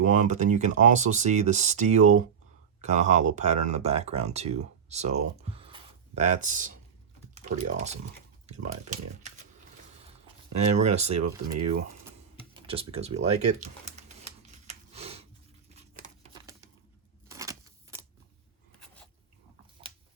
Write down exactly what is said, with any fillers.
one, but then you can also see the steel kind of hollow pattern in the background too. So that's pretty awesome in my opinion. And we're gonna sleeve up the Mew just because we like it.